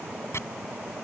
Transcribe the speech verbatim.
(no speech)